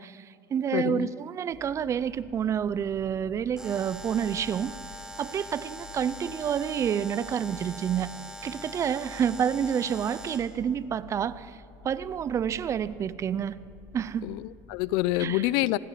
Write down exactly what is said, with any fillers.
இந்த ஒரு சரிங்க. சூழ்நிலைக்காக வேலைக்கு போன ஒரு வேலைக்கு அ போன விஷயம், அப்படியே பார்த்தீங்கன்னா, கன்டினியூவாவே நடக்க ஆரம்பிச்சுருச்சுங்க. கிட்டத்தட்ட பதினைந்து வருஷ வாழ்க்கையில திரும்பி பார்த்தா, பதிமூன்று வருஷம் வேலைக்கு போயிருக்கேங்க. ஓ! அதுக்கு ஒரு முடிவே இல்ல.